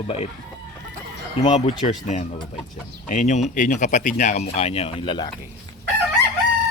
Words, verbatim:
Mabait. Yung mga butchers na yan, mababait siya. Ayun yung, ayun yung kapatid niya, kamukha niya, yung lalaki.